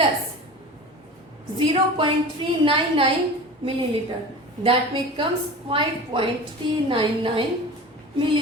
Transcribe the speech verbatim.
plus zero point three nine nine milliliter. That means comes five point three nine nine milliliter.